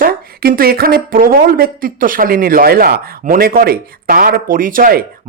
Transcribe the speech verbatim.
কিন্তু এখানে প্রবল ব্যক্তিত্বশালিনী লয়লা মনে করে তার পরিচয়